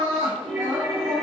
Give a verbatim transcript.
(no speech)